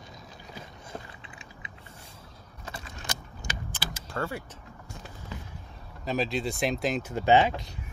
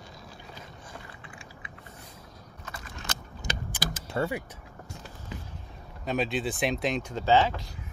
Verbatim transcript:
Perfect. I'm going to do the same thing to the back.